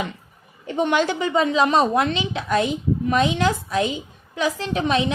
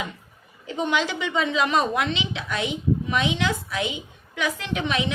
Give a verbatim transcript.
இப்போ மல்டிபிள் பண்ணலாமா? One into ஐ minus ஐ plus into minus